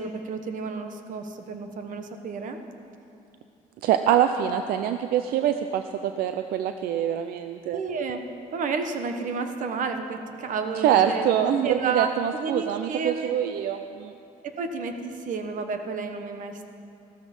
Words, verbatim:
perché lo tenevano nascosto per non farmelo sapere. Cioè, alla fine a te neanche piaceva e sei passata per quella che veramente... Sì, poi magari sono anche rimasta male perché cavolo... Certo, cioè, ti ho detto, ma scusa, mica piacevo io. E poi ti metti insieme, vabbè, poi lei non mi è mai